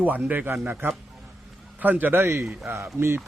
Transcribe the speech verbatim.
วันด้วยกันนะครับท่านจะได้มี